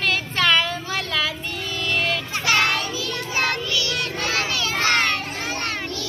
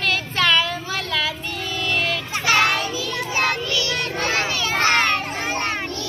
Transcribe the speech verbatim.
मला दी